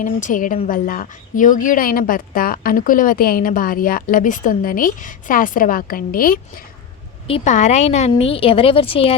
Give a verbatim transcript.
ప్రయాణం చేయడం వల్ల యోగ్యుడైన భర్త అనుకూలవతి అయిన భార్య లభిస్తుందని శాస్త్రవాకండి. ఈ పారాయణాన్ని ఎవరెవరు చేయాలి